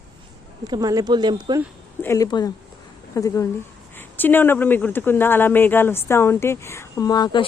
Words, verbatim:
ఇంకా మల్లెపూలు తెంపుకొని వెళ్ళిపోదాం. అదిగోండి, చిన్నగా ఉన్నప్పుడు మీకు గుర్తుకుందా అలా మేఘాలు వస్తూ ఉంటే అమ్మ ఆకాశం